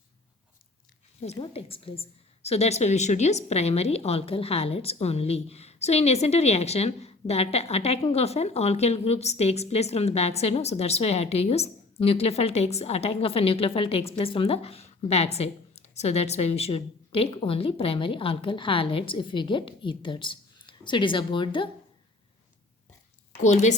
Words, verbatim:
Does not take place. So that's why we should use primary alkyl halides only. So in S N two reaction, the atta attacking of an alkyl group takes place from the backside. No? So that's why I had to use nucleophile takes attacking of a nucleophile takes place from the backside. So that's why we should take only primary alkyl halides if we get ethers. So it is about the coal-based